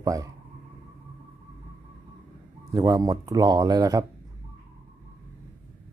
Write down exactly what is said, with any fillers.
ไปเรียกว่าหมดหล่อเลยละครับ